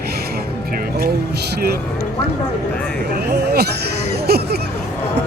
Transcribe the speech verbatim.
Oh shit.